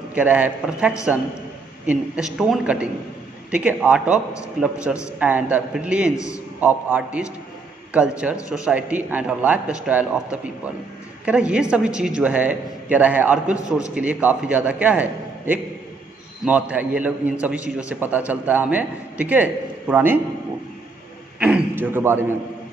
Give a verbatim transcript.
कह रहा है परफेक्शन इन स्टोन कटिंग, ठीक है, art of sculptures and the brilliance of artist, culture, society and life style of the people. कह रहा है ये सभी चीज़ जो है कह रहा है आर्कियोलॉजिकल सोर्स के लिए काफ़ी ज़्यादा क्या है, एक महत्व है। ये लोग इन सभी चीज़ों से पता चलता है हमें, ठीक है, पुरानी चीज़ों के बारे में।